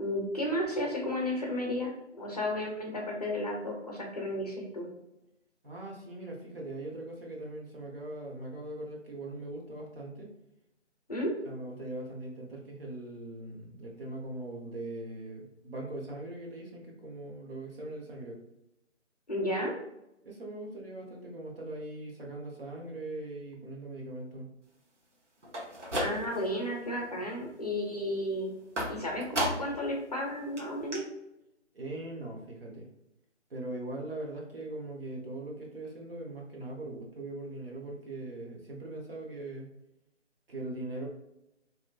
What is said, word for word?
Mm, ¿Qué más se hace como en enfermería? O sea, obviamente aparte de las dos cosas que me dices tú. Ah, sí, mira, fíjate, hay otra cosa que también se me acaba, me acabo de acordar que igual me gusta bastante. O ¿Mm? sea, me gustaría bastante intentar, que es el, el tema como de banco de sangre, que le dicen que es como los exámenes de sangre. ¿Ya? Eso me gustaría bastante, como estar ahí sacando sangre y poniendo medicamentos. Ah, buena, qué bacán. ¿Y, y sabes cómo cuánto les pagan más o menos? Eh, no, fíjate. Pero igual la verdad es que como que todo lo que estoy haciendo es más que nada por gusto que por dinero, porque siempre he pensado que, que el dinero